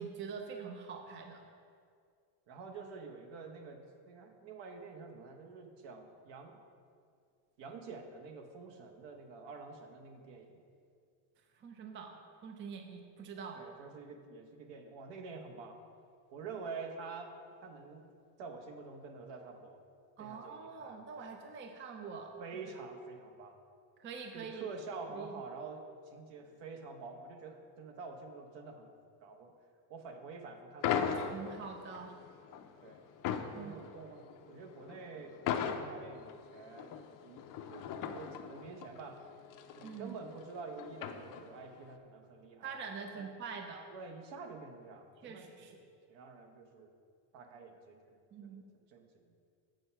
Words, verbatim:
你觉得非常好拍的。然后就是有一个那个那个另外一个电影叫什么来着？就是讲杨杨戬的那个封神的那个二郎神的那个电影。封神榜、封神演义不知道。对，就是一个也是一个电影，哇，那个电影很棒，我认为他他能在我心目中跟哪吒差不多，非常建议看。哦，那我还真没看过。非常非常棒。可以可以。特效很好，然后情节非常饱满，我就觉得真的在我心目中真的很高。我我反我也反复看。嗯，好的。对，我觉得国内电影以前几十年前吧，根本不知道一个艺人有 I P 它可能很厉害，发展的挺快的。对，一下就变成这样。确实是。挺让人就是大开眼界，嗯，真是。